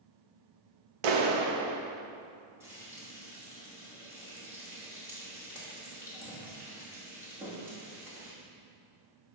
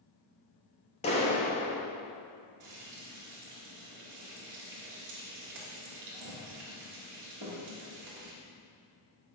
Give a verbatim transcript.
(no speech)